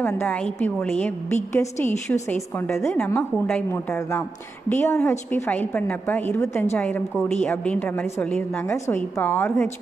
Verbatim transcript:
வந்த ஐபிஓலேயே biggest issue size கொண்டது நம்ம ஹூண்டாய் மோட்டார் தான். டிஆர்ஹெச்பி ஃபைல் பண்ணப்போ இருபத்தஞ்சாயிரம் கோடி அப்படின்ற மாதிரி சொல்லியிருந்தாங்க. ஸோ இப்போ ஆர்ஹெச்பி